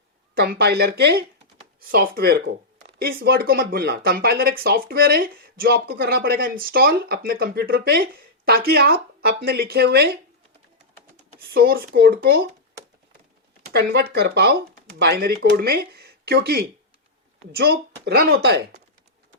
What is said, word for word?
Compiler के software को, इस वर्ड को मत भूलना। कंपाइलर एक सॉफ्टवेयर है जो आपको करना पड़ेगा इंस्टॉल अपने कंप्यूटर पे, ताकि आप अपने लिखे हुए सोर्स कोड को कन्वर्ट कर पाओ बाइनरी कोड में, क्योंकि जो रन होता है